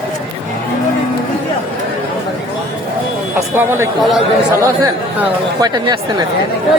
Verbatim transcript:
আসসালামু আলাইকুম, ভালো আছেন? কয়টা নিয়ে আসছেন?